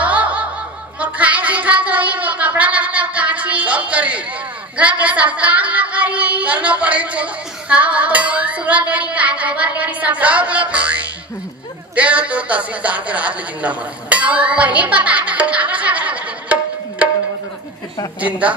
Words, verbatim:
मोर खाए सीखा तो ही मोर कपड़ा लत्ता काची सब करी घर के सब काम ना करी करना पड़ी तो हां तो सूरा लेडी का गोबर लेडी सब सब दे तो तहसीलदार के रात ले जिंदा मर हां पहले पता था कागज सागर जिंदा